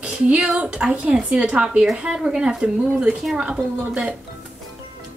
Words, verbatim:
cute. I can't see the top of your head. We're gonna have to move the camera up a little bit.